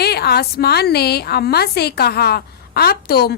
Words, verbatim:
आसमान ने अम्मा से कहा, अब तुम